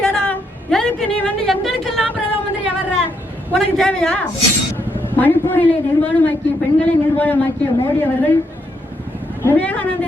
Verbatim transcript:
எதுக்கு நீ வந்து எங்களுக்கெல்லாம் பிரதம மந்திரியா வர்ற? உனக்கு தேவையா? மணிப்பூரிலே நிர்வாணமாக்கிய பெண்களை நிர்வாணமாக்கிய மோடி அவர்கள் விவேகானந்த